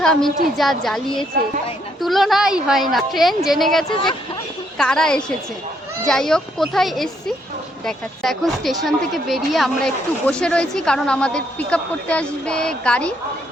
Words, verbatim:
মিঠি যা জ্বালিয়েছে তুলনাই হয় না। ট্রেন জেনে গেছে যে কারা এসেছে। যাই হোক, কোথায় এসছি দেখাচ্ছে। এখন স্টেশন থেকে বেরিয়ে আমরা একটু বসে রয়েছি, কারণ আমাদের পিক আপ করতে আসবে গাড়ি।